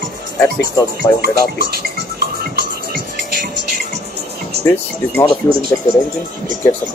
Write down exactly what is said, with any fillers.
at six thousand five hundred R P M. This is not a fuel injected engine, it gets a